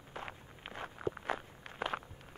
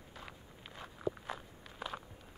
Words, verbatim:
(no speech)